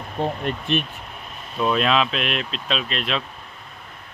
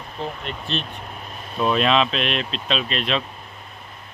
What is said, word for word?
आपको एक चीज़, तो यहाँ पे है पित्तल के जग।